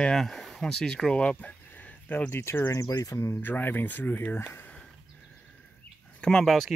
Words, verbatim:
Yeah, once these grow up, that'll deter anybody from driving through here. Come on, Bowski.